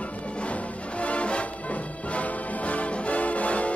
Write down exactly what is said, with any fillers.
(no speech)